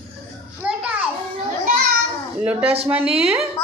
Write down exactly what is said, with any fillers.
lotus মানে